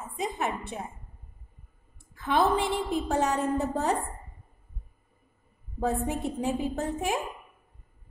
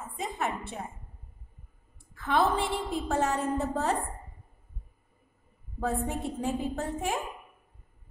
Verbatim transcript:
से हट जाए। How many people are in the bus? बस में कितने पीपल थे?